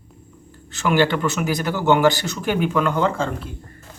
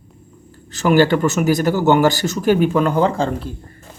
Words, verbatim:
সঙ্গে একটা প্রশ্ন দিয়েছে দেখো, গঙ্গার শিশুকে বিপন্ন হওয়ার কারণ কি?